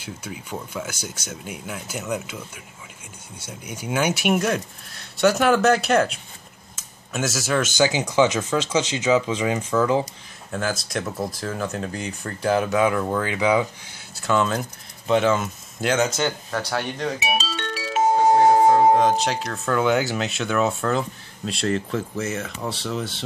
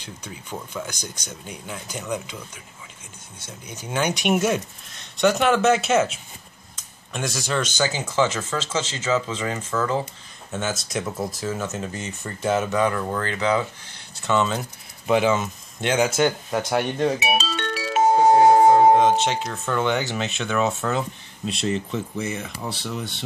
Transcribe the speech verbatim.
two, three, four, five, six, seven, eight, nine, ten, eleven, twelve, thirteen, fourteen, fifteen, sixteen, seventeen, eighteen, nineteen good. So that's not a bad catch. And this is her second clutch. Her first clutch she dropped was her infertile, and that's typical too. Nothing to be freaked out about or worried about. It's common. But um, yeah, that's it. That's how you do it, guys. Quick way to fertile, uh, check your fertile eggs and make sure they're all fertile. Let me show you a quick way uh, also. As